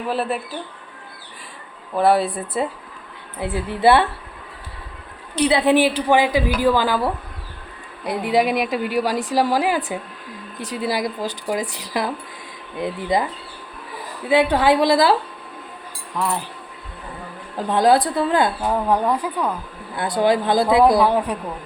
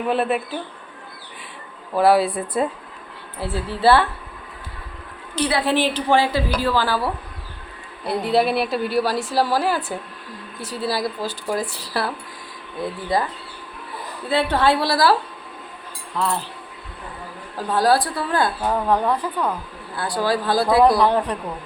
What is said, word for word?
বলে দে একটু। ওরাও এসেছে, এই যে দিদা। দিদাকে নিয়ে একটু পরে একটা ভিডিও বানাবো। এই দিদাকে নিয়ে একটা ভিডিও বানিয়েছিলাম, মনে আছে? কিছুদিন আগে পোস্ট করেছিলাম। এই দিদা, দিদা একটু হাই বলে দাও। হাই। ভালো আছো তোমরা? ভালো আছো তো? আর সবাই ভালো থেকো। ভালো থেকো।